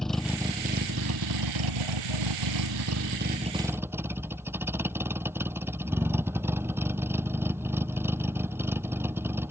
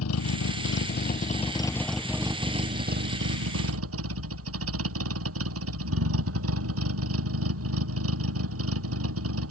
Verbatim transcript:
(no speech)